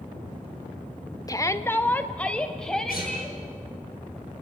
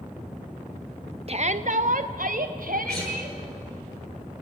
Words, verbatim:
ten dollars? Are you kidding me?